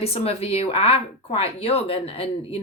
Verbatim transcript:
some of you are quite young and, and you